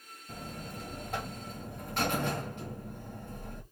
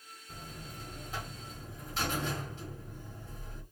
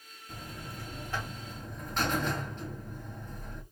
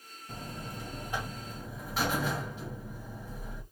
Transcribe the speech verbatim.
(no speech)